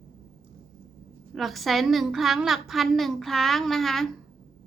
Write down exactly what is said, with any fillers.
หลักแสนหนึ่งครั้งหลักพันหนึ่งครั้งนะคะ